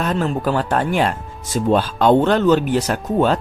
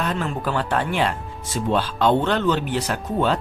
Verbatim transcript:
membuka matanya. Sebuah aura luar biasa kuat